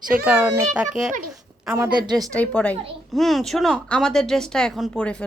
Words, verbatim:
সেই কারণে তাকে আমাদের ড্রেসটাই পরাই। হুম শোনো, আমাদের ড্রেসটা এখন পরে ফেল।